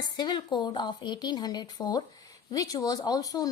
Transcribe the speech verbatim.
Civil Code of eighteen oh four, which was also